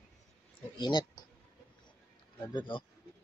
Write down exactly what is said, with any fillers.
Ang init. Na doon, oh.